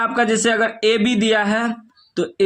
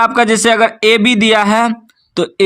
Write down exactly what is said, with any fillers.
आपका जैसे अगर ए बी दिया है तो